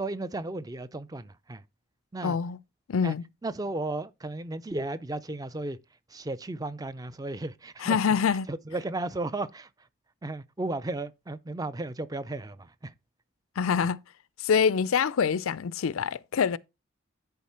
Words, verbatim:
都因为这样的问题而中断了。哎，那、哦嗯哎、那时候我可能年纪也还比较轻啊，所以血气方刚啊，所以就直接跟他说，嗯，无法配合，嗯，没办法配合就不要配合嘛。啊，所以你现在回想起来，可能